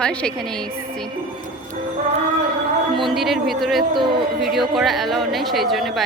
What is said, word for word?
হয় সেখানে এসেছি। মন্দিরের ভিতরে তো ভিডিও করা অ্যালাউ নেই, সেই জন্য